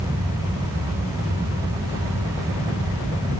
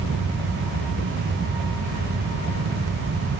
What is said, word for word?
(no speech)